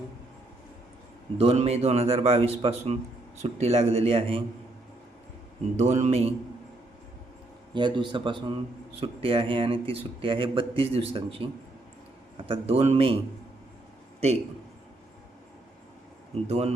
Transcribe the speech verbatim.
दोन मे दोन हजार बावीसपासून सुट्टी लागलेली आहे. दोन मे या दिवसापासून सुट्टी आहे आणि ती सुट्टी आहे बत्तीस दिवसांची. आता दोन मे ते दोन